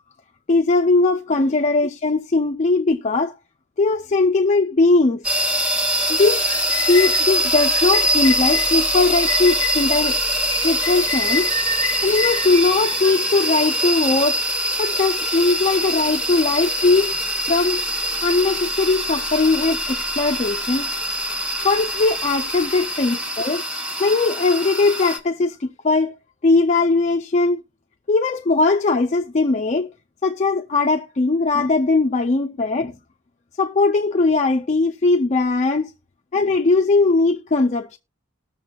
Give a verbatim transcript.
deserving of consideration simply because they are sentiment beings. This, this does not imply equal rights in intellectual sense. Animals do not need the right to vote, but does imply the right to life free from unnecessary suffering and exploitation. Once we accept this principle, many everyday practices require re-evaluation. Even small choices they made, such as adapting rather than buying pets, supporting cruelty-free brands, and reducing meat consumption,